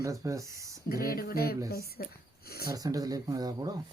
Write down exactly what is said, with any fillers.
hundred plus grade కూడా plus percentage లేకుండా కూడా